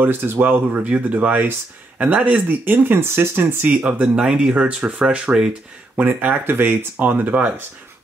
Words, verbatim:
noticed as well, who reviewed the device, and that is the inconsistency of the ninety hertz refresh rate when it activates on the device.